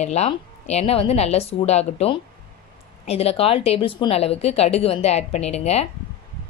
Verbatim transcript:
எல்லாம் எண்ணெய் வந்து நல்லா சூடாகட்டும். இதில் கால் டேபிள் ஸ்பூன் அளவுக்கு கடுகு வந்து ஆட் பண்ணிடுங்க.